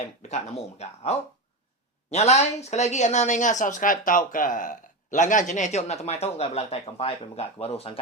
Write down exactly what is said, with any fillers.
dekat nama mereka. Oh. Nyalai sekali lagi anda ingat subscribe tau ke langgan channel tiap nak temai tau enggak belang tai kampai pemegak baru sangka